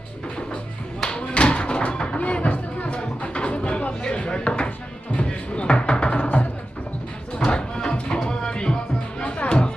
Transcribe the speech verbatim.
Nie,